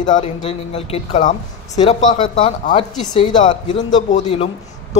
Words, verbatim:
செய்தார் என்று நீங்கள் கேட்கலாம். சிறப்பாகத்தான் ஆட்சி செய்தார். இருந்த போதிலும்